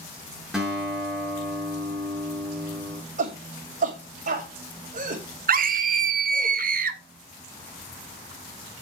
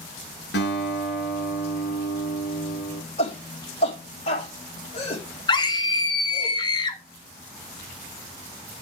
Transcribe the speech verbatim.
(no speech)